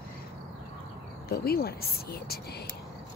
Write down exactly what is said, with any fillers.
But we want to see it today.